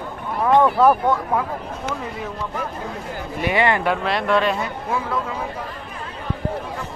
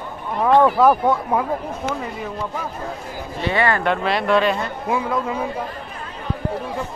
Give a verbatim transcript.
हाँ फोन नहीं लिया ले अंडरमैन धो रहे हैं।